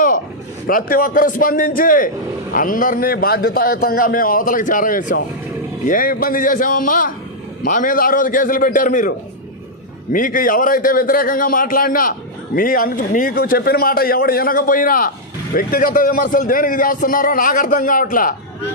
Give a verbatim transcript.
ప్రతి ఒక్కరు స్పందించి అందరినీ బాధ్యతాయుతంగా మేము అవతలకు చేరవేశాం. ఏం ఇబ్బంది చేసామమ్మా? మా మీద ఆ రోజు కేసులు పెట్టారు మీరు. మీకు ఎవరైతే వ్యతిరేకంగా మాట్లాడినా, మీ మీకు చెప్పిన మాట ఎవడు వినకపోయినా వ్యక్తిగత విమర్శలు దేనికి చేస్తున్నారో నాకు అర్థం కావట్లా.